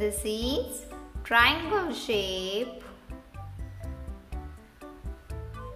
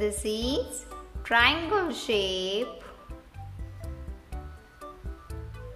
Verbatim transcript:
This is triangle shape.